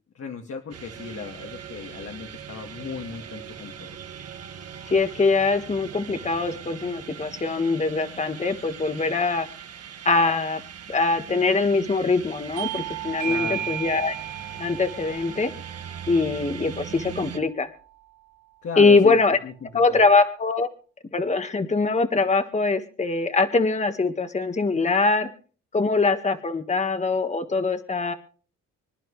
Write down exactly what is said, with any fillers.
renunciar porque sí, la verdad es que ya el ambiente estaba muy, muy tenso con todo. Sí, es que ya es muy complicado después de una situación desgastante, pues volver a a a tener el mismo ritmo, ¿no? Porque finalmente, Claro, pues ya hay un antecedente y y pues sí se complica. claro, Y sí, bueno, sí, en es muy tu nuevo complicado. trabajo, perdón, en tu nuevo trabajo, este, ¿has tenido una situación similar? ¿Cómo la has afrontado o todo está